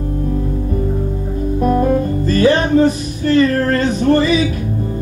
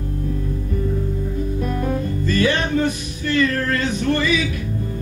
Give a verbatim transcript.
The atmosphere is weak.